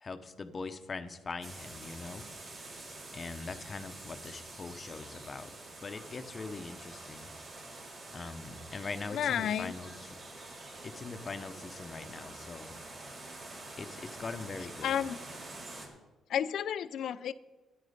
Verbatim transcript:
helps the boy's friends find him, you know? And that's kind of what the whole show is about. But it gets really interesting. Um, and right now it's nice. in the final. It's in the final season right now, so it's it's gotten very good. Um, I saw that it's more. It,